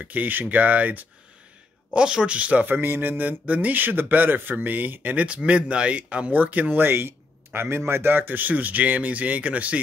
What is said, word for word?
vacation guides, all sorts of stuff. I mean, and the, the nicher the better for me, and it's midnight, I'm working late, I'm in my Doctor Seuss jammies, you ain't gonna see